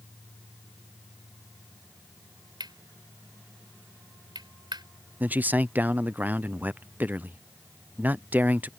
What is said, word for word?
Then she sank down on the ground and wept bitterly, not daring to